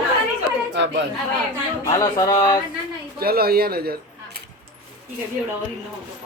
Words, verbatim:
હાલો સરસ. ચલો અહીંયા નજર.